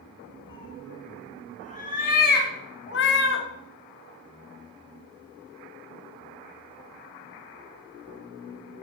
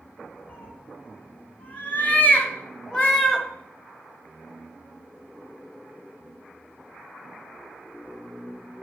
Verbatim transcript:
(no speech)